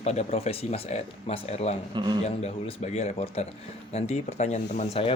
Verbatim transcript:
pada profesi Mas er, Mas Erlang mm-hmm. yang dahulu sebagai reporter. Nanti pertanyaan teman saya